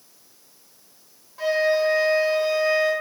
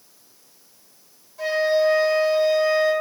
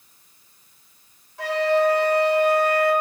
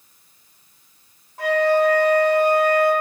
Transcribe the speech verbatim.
(no speech)